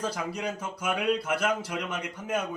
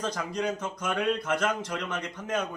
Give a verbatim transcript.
장기 렌터카를 가장 저렴하게 판매하고